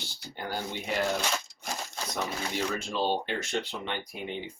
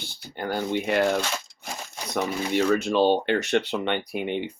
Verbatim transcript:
And then we have some of the original airships from nineteen eighty-four.